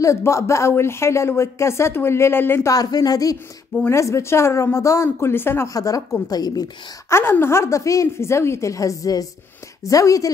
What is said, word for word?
الاطباق بقى والحلل والكاسات والليله اللي انتوا عارفينها دي بمناسبه شهر رمضان. كل سنه وحضراتكم طيبين. انا النهارده فين؟ في زاويه الهزاز. زاويه